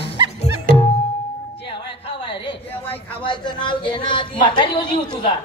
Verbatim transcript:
जेवाय खावाय रे जेवाय खावायचं नाव घेणार म्हातारी जीव तुझा